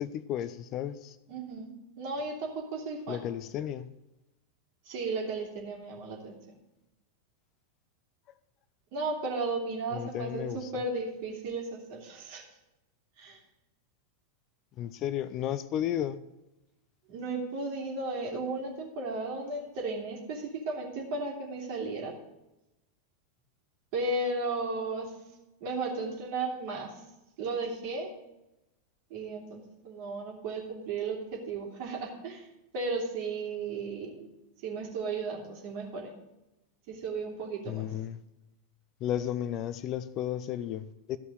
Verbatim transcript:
estético ese, ¿sabes? Ujú. No, yo tampoco soy La fan. calistenia. Sí, la calistenia me llama la atención. No, pero A dominadas mí se me también me hacen gusta. súper difíciles hacerlas. ¿En serio? ¿No has podido? No he podido, eh, hubo una temporada donde entrené específicamente para que me saliera, pero me faltó entrenar más. Lo dejé y entonces pues, no, no pude cumplir el objetivo. Pero sí, sí me estuvo ayudando, sí mejoré. Sí subí un poquito más. Mm, las dominadas sí las puedo hacer yo.